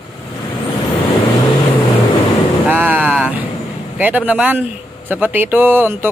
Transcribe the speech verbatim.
Nah, oke teman-teman, seperti itu untuk